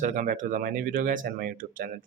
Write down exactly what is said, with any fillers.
Welcome back to the my new video guys and my YouTube channel.